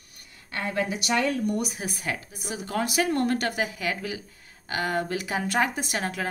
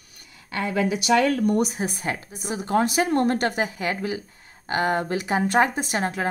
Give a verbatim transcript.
and when the child moves his head. So the constant movement of the head will uh, will contract the sternocleidomastoid